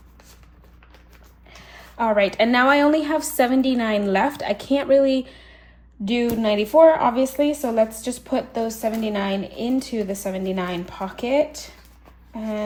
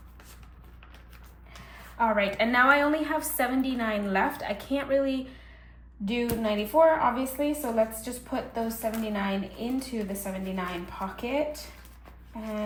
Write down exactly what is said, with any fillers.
All right, and now I only have seventy-nine left. I can't really do ninety-four, obviously, so let's just put those seventy-nine into the seventy-nine pocket. And